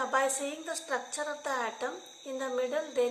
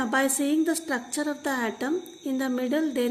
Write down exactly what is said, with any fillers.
By seeing the structure of the atom, in the middle there